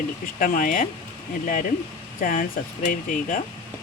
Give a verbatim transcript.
ഇഷ്ടമായാൽ എല്ലാവരും channel subscribe ചെയ്യുക.